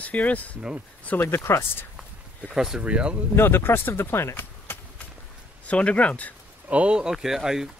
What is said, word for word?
Sphere is? No. So like the crust. The crust of reality? No, the crust of the planet. So underground. Oh, okay. I